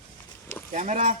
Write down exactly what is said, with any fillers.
camera